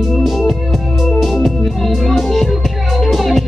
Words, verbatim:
(no speech)